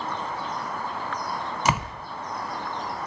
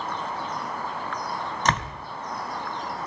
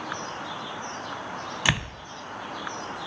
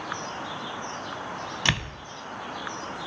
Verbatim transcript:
(no speech)